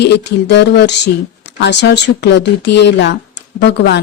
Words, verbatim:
येथील दरवर्षी आषाढ शुक्ल द्वितीयेला भगवान